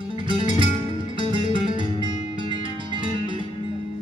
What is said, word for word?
(no speech)